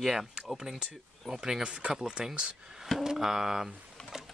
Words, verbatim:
yeah, opening two, opening a f couple of things. Um,